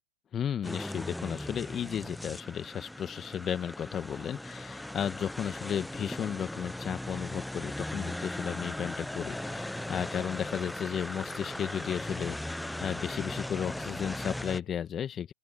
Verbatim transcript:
হুম, নিশ্চয়ই দেখুন আসলে এই যে যেটা আসলে শ্বাস-প্রশ্বাসের ব্যায়ামের কথা বললেন, আ যখন আসলে ভীষণ রকমের চাপ অনুভব করি তখন কিন্তু আসলে আমি এই ব্যায়ামটা করি। আ কারণ দেখা যাচ্ছে যে মস্তিষ্কে যদি আসলে আ বেশি, বেশি করে অক্সিজেন সাপ্লাই দেয়া যায় সেক্ষেত্রে